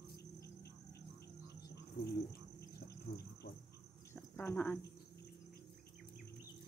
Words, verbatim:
Sa pranaan.